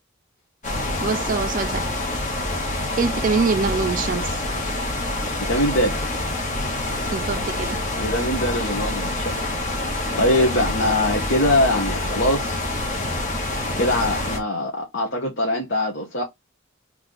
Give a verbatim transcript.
بص هو سؤال سهل. ايه الفيتامين اللي بناخده من الشمس؟ فيتامين د. بالظبط كده. فيتامين د اللي بناخده من الشمس. طيب احنا كده يعني خلاص كده احنا اعتقد طالعين تعادل صح؟